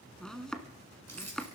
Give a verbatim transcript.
(no speech)